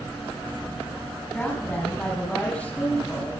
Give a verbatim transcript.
Grab them by the large spoonful